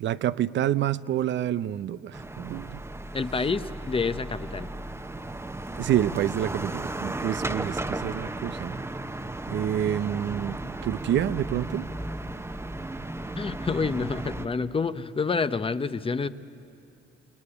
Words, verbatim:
La capital más poblada del mundo. El país de esa capital. Sí, el país de la capital. Pues, pues es que esa es la cosa. Eh, ¿Turquía, de pronto? Uy, no, hermano, ¿cómo? No es para tomar decisiones